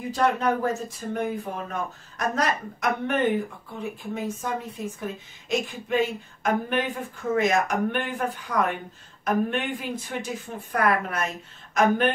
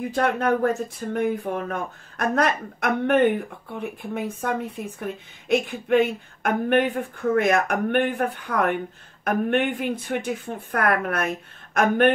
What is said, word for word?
You don't know whether to move or not. And that, a move, oh God, it can mean so many things. It could mean a move of career, a move of home, a moving to a different family, a move